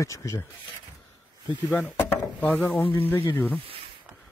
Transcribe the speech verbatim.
çıkacak. Peki ben bazen on günde geliyorum.